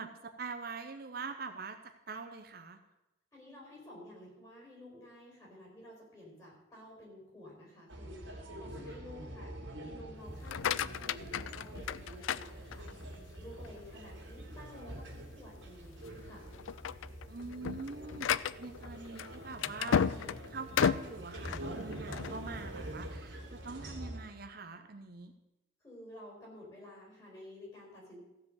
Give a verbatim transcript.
แบบสแปร์ไว้หรือว่าแบบว่าจากเต้าเลยคะอันนี้เราให้สองอย่างเลยเพราะว่าให้ลูกง่ายค่ะเวลาที่เราจะเปลี่ยนจากเต้าเป็นขวดนะคะคือเราจะให้ลูกค่ะมีนมเราข้างลูกเลยขนาดที่เต้าแล้วก็ขวดนี้ค่ะอืมในกรณีที่แบบว่าเข้าครอบครัวค่ะแล้วมีงานเข้ามาแบบว่าจะต้องทำยังไงอะคะอันนี้คือเรากำหนดเวลาค่ะในในการตัดสิน